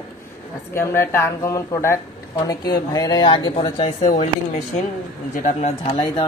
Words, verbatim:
আজকে আমরা একটা আনকমন প্রোডাক্ট, অনেকে ভাইরাই আগে পরে চাইছে, ওয়েল্ডিং মেশিন, যেটা আপনার ঝালাই দেওয়া